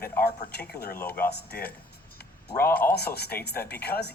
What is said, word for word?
that our particular logos did. Ra also states that because